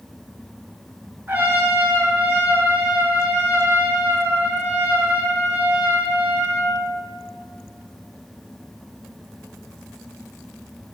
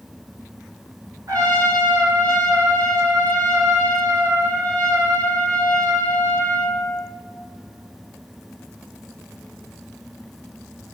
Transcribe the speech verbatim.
(no speech)